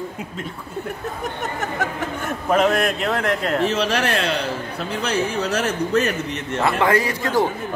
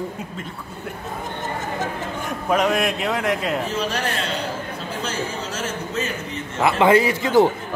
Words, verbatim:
પણ હવે કહેવાય ને કે એ વધારે સમીરભાઈ એ વધારે દુબઈ જ રહી છે. હા ભાઈ એ જ કીધું.